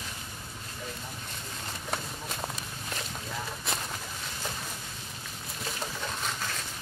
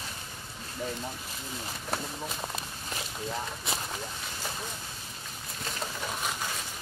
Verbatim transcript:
Đây món.